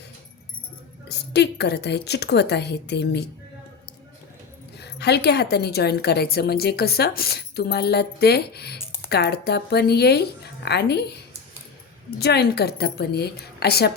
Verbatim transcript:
Stick करत आहे, चिटकवत आहे ते मी. हलक्या हाताने जॉईन करायचं, म्हणजे कसं तुम्हाला ते काढता पण येईल आणि जॉईन करता पण येईल. अशा